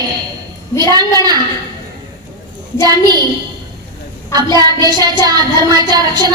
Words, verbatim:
वीरांगना ज्यांनी आपल्या देशाच्या धर्माच्या रक्षणा